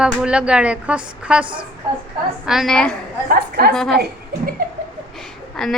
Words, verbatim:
બાબુ લગાડે ખસ ખસ અને અને